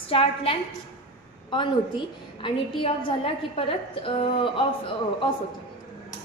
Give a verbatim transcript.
Start lamp on होती आणि T of झाला की परत ऑफ ऑफ होतं.